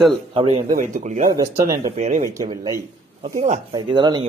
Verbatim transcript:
அப்படிங்கிறது வைத்துக் கொள்கிறார். வெஸ்டர்ன் என்ற பெயரை வைக்கவில்லை. ஓகேங்களா? இதெல்லாம் நீங்க